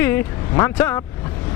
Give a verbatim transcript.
Mantap.